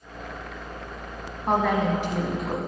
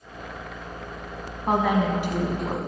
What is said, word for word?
Call them in two.